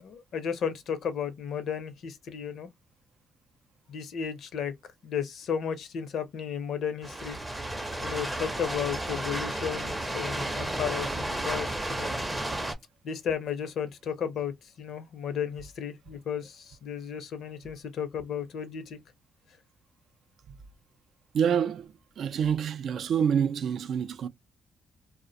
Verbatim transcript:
I just want to talk about modern history, you know. This age, like, there's so much things happening in modern history. You know, talked about revolutions and empires. This time I just want to talk about, you know, modern history because there's just so many things to talk about. What do you think? Yeah, I think there are so many things when it comes.